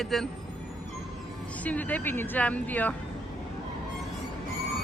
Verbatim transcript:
Şimdi de bineceğim diyor.